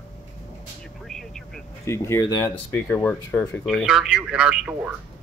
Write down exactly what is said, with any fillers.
We appreciate your business. You can hear that. The speaker works perfectly. To serve you in our store.